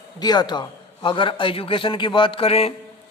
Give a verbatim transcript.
दिया था। अगर एजुकेशन की बात करें